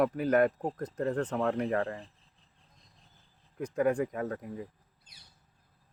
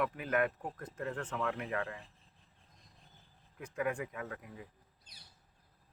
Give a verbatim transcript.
अपनी लाइफ को किस तरह से संवारने जा रहे हैं, किस तरह से ख्याल रखेंगे।